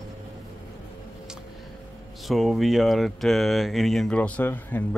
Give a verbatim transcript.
So we are at uh, Indian Grocer in